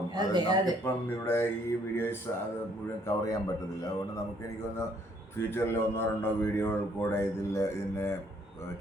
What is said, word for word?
ഇപ്പം ഇവിടെ ഈ വീഡിയോസ് അത് മുഴുവൻ കവർ ചെയ്യാൻ പറ്റത്തില്ല. അതുകൊണ്ട് നമുക്ക് എനിക്കൊന്ന് ഫ്യൂച്ചറിൽ ഒന്നോ രണ്ടോ വീഡിയോകൾ കൂടെ ഇതിൽ ഇതിനെ